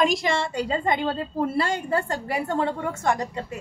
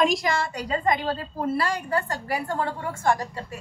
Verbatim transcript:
मनीषा तेजल साडीमध्ये पुन्हा एकदा सगळ्यांचं मनपूर्वक स्वागत करते।